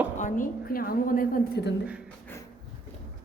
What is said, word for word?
아니 그냥 아무거나 해봤는데 되던데.